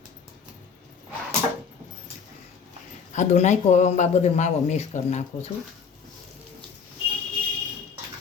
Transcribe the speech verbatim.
આદું નાખ્યો, આ બધો માવો મિક્સ કરી નાખું છું.